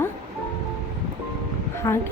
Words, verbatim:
ಹಾಗೆ